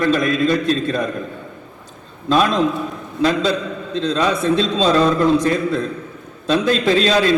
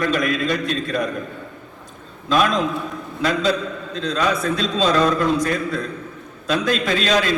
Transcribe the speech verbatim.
நிகழ்த்தியிருக்கிறார்கள். நானும் நண்பர் திரு ரா செந்தில்குமார் அவர்களும் சேர்ந்து தந்தை பெரியாரின்